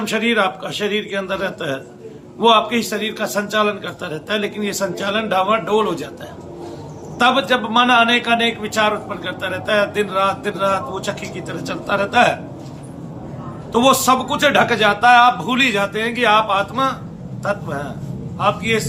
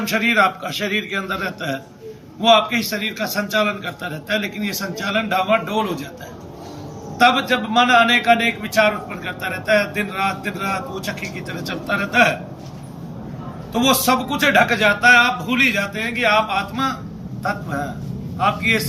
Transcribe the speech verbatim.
शरीर आपका शरीर के अंदर रहता है, वो आपके शरीर का संचालन करता रहता है, लेकिन ये संचालन डावाडोल हो जाता है तब जब मन अनेक अनेक विचार उत्पन्न करता रहता है, दिन रात दिन रात वो चक्की की तरह चलता रहता है, तो वो सब कुछ ढक जाता है। आप भूल ही जाते हैं कि आप आत्मा तत्व हैं। आपकी ये